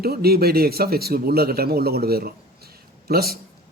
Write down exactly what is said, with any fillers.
to d by dx of x cube உள்ள கட்டாமல் உள்ள கொண்டு போயிடுறோம் ப்ளஸ்